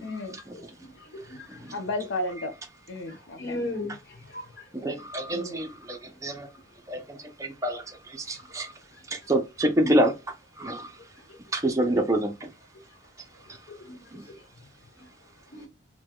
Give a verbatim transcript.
అబ్బాయిలు కాదంటావు. I can see like if there I can see ten pallets at least. So check with Bilal. Yeah. He's not in the frozen.